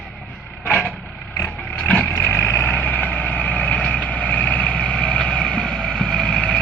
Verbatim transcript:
(no speech)